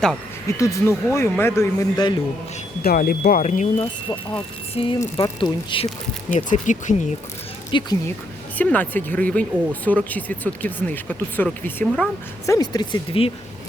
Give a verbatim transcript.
Так, і тут з ногою, меду і миндалю. Далі барні у нас в акції, батончик, ні, це пікнік. Пікнік, сімнадцять гривень, о, сорок шість відсотків знижка, тут сорок вісім грам, замість тридцять дві